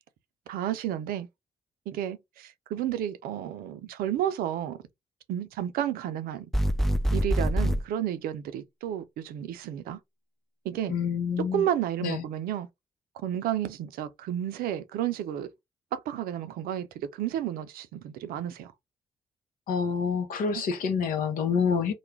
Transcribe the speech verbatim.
다 하시는데 이게 그분들이 어 젊어서 좀 잠깐 가능한 일이라는 그런 의견들이 또 요즘 있습니다. 이게 음. 쪼끔만 나이를 네. 먹으면요 건강이 진짜 금세 그런 식으로 빡빡하게 되면 건강이 되게 금세 무너지시는 분들이 많으세요. 어 그럴 수 있겠네요. 너무 힘